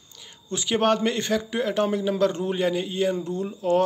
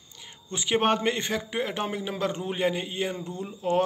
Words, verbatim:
उसके बाद में इफ़ेक्टिव एटॉमिक नंबर रूल यानी ई एन रूल और